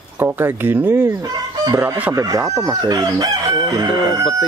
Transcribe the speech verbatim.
Kalau kayak gini beratnya sampai berapa Mas ya ini? Untuk